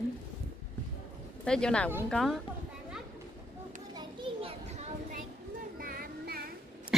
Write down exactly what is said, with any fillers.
Tới chỗ nào cũng có.